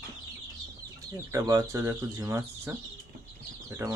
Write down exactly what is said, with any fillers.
একটা বাচ্চা দেখো ঝিমাচ্ছে, এটা